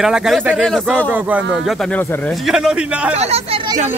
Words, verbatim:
Mira la carita que hizo Coco cuando... Yo también lo cerré. Yo no vi nada. Yo lo cerré.